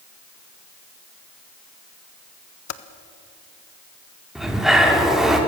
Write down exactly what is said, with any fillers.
(no speech)